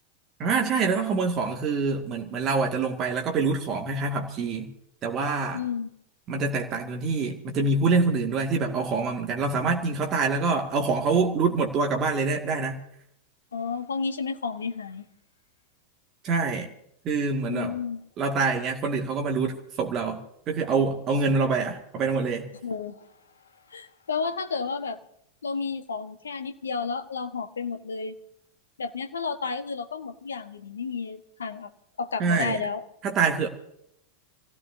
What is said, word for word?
อ่าใช่แล้วก็ขโมยของคือเหมือนเหมือนเราอ่ะจะลงไปแล้วก็ไปรูทของคล้ายๆผับจีแต่ว่าอืมมันจะแตกต่างตรงที่มันจะมีผู้เล่นคนอื่นด้วยที่แบบเอาของมาเหมือนกันเราสามารถยิงเขาตายแล้วก็เอาของเขารูทหมดตัวกลับบ้านเลยได้ได้นะอ๋อพวกนี้ใช่ไหมของไม่หายใช่คือเหมือนแบบอืมเราตายอย่างเงี้ยคนอื่นเขาก็มารูทศพเราก็คือเอาเอาเงินเราไปอ่ะเอาไปทั้งหมดเลยโหแปลว่าถ้าเกิดว่าแบบเรามีของแค่นิดเดียวแล้วเราหอบไปหมดเลยแบบเนี้ยถ้าเราตายก็คือเราก็หมดทุกอย่างอยู่ดีไม่มีทางเอาเอากลับใช่มาได้แล้วถ้าตายคือ